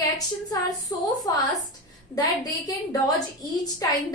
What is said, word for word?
reactions are so fast that they can dodge each time